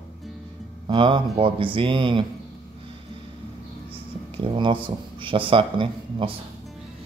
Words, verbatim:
Ah, Bobzinho. Esse aqui é o nosso puxa-saco, né? Nosso